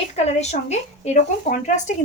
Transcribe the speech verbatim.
red কালারের সঙ্গে এরকম কন্ট্রাস্টে